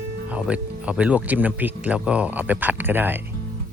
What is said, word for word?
เอาไปเอาไปลวกจิ้มน้ำพริกแล้วก็เอาไปผัดก็ได้